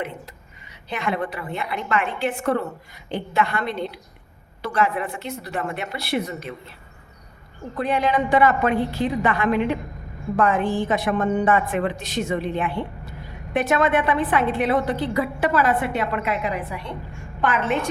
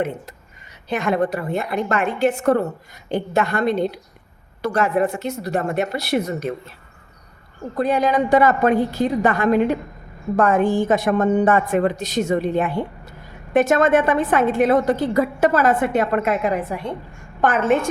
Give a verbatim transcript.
पर्यंत हे हलवत राहूया आणि बारीक गॅस करून एक दहा मिनिट तो गाजराचा किस दुधामध्ये आपण शिजून देऊया. उकळी आल्यानंतर आपण ही खीर दहा मिनिट बारीक अशा मंद आचेवरती शिजवलेली आहे. त्याच्यामध्ये आता मी सांगितलेलं होतं की घट्टपणासाठी आपण काय करायचं आहे, पार्लेची